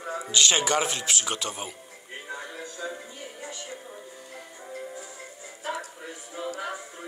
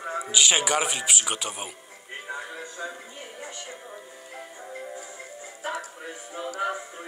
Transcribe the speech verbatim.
Dzisiaj Garfield przygotował.